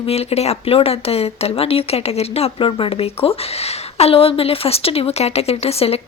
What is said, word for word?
ಮೇಲ್ಗಡೆ ಅಪ್ಲೋಡ್ ಅಂತ ಇರುತ್ತಲ್ವ, ನ್ಯೂ ಕ್ಯಾಟಗರಿನ ಅಪ್ಲೋಡ್ ಮಾಡಬೇಕು. ಅಲ್ಲಿ ಹೋದ್ಮೇಲೆ ಫಸ್ಟ್ ನೀವು ಕ್ಯಾಟಗರಿನ ಸೆಲೆಕ್ಟ್